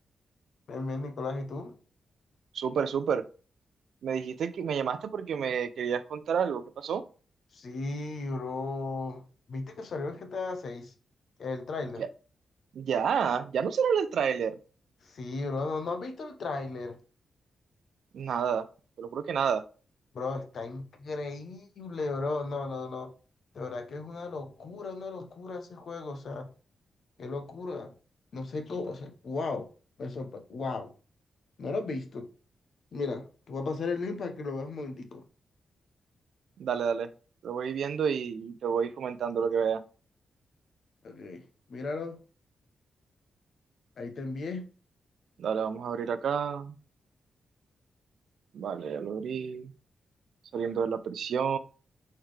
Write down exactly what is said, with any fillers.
Bien, bien, Nicolás, ¿y tú? Súper, súper. Me dijiste que me llamaste porque me querías contar algo. ¿Qué pasó? Sí, bro. ¿Viste que salió el G T A seis? El Ya, tráiler. ya, ya no salió el tráiler. Sí, bro, ¿no, no has visto el tráiler? Nada, te lo juro que nada. Bro, está increíble, bro. No, no, no. De verdad que es una locura, una locura ese juego. O sea, qué locura. No sé cómo, o sea, wow. Eso, wow. ¿No lo has visto? Mira, tú vas a pasar el link para que lo veas un momentico. Dale, dale. Lo voy viendo y te voy comentando lo que vea. Ok, míralo. Ahí te envié. Dale, vamos a abrir acá. Vale, ya lo abrí. Saliendo de la prisión.